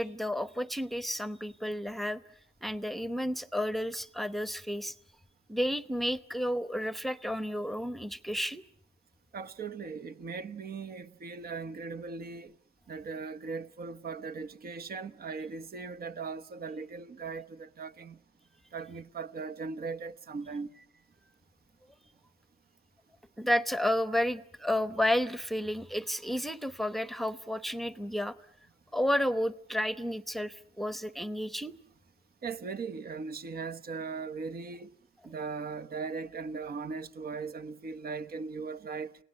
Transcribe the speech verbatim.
the opportunities some people have and the immense hurdles others face. Did it make you reflect on your own education? Absolutely, it made me feel uh, incredibly that uh, grateful for that education I received. That also the little guide to the talking, talking it for the generated sometime. That's a very uh, wild feeling. It's easy to forget how fortunate we are. What about writing itself? Was it engaging? Yes, very, and she has uh, very the direct and uh, honest voice, and feel like and you are right